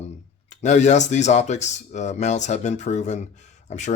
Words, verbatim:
Now, yes, these optics uh, mounts have been proven. I'm sure